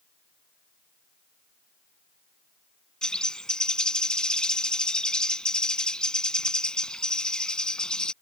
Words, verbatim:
(no speech)